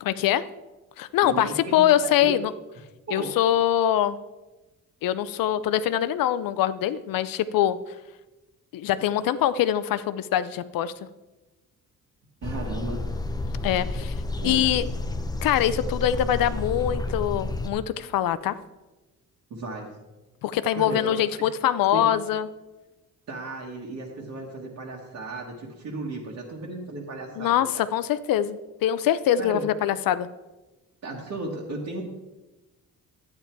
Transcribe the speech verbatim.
Como é que é? Não, Ele te participou, eu sei. criticou. Não- Eu Pô, sou. Eu não sou. Tô defendendo ele, não, não gosto dele, mas, tipo, já tem um tempão que ele não faz publicidade de aposta. caramba. É. E, cara, isso tudo ainda vai dar muito, muito o que falar, tá? Vai. Porque tá Cara, envolvendo eu- gente muito sim. famosa. Tá, e, e as pessoas vão fazer palhaçada, tipo Tirulipa. Já tô vendo ele fazer palhaçada. Nossa, com certeza. Tenho certeza que ele Cara, vai fazer eu- palhaçada. absoluta. Eu tenho